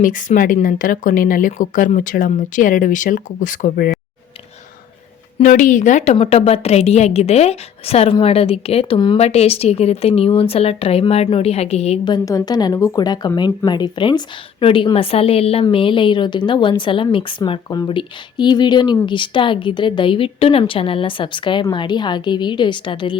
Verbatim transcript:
Mix ಮಾಡಿದ ನಂತರ ಕೊನೆಯಲ್ಲಿ ಕುಕ್ಕರ್ ಮುಚ್ಚಳ ಮುಚ್ಚಿ ಎರಡು ವಿಷಲ್ ಕೂಗಿಸ್ಕೊಬಿಡೋಣ. ನೋಡಿ ಈಗ ಟೊಮೊಟೊ ಬಾತ್ ರೆಡಿಯಾಗಿದೆ. ಸರ್ವ್ ಮಾಡೋದಕ್ಕೆ ತುಂಬ ಟೇಸ್ಟಿಯಾಗಿರುತ್ತೆ. ನೀವು ಒಂದ್ಸಲ ಟ್ರೈ ಮಾಡಿ ನೋಡಿ, ಹಾಗೆ ಹೇಗೆ ಬಂತು ಅಂತ ನನಗೂ ಕೂಡ ಕಮೆಂಟ್ ಮಾಡಿ ಫ್ರೆಂಡ್ಸ್. ನೋಡಿ ಈಗ ಮಸಾಲೆ ಎಲ್ಲ ಮೇಲೆ ಇರೋದ್ರಿಂದ ಒಂದ್ಸಲ ಮಿಕ್ಸ್ ಮಾಡ್ಕೊಂಬಿಡಿ. ಈ ವಿಡಿಯೋ ನಿಮ್ಗೆ ಇಷ್ಟ ಆಗಿದ್ದರೆ ದಯವಿಟ್ಟು ನಮ್ಮ ಚಾನಲ್ನ ಸಬ್ಸ್ಕ್ರೈಬ್ ಮಾಡಿ. ಹಾಗೆ ವಿಡಿಯೋ ಇಷ್ಟ ಆದರೆ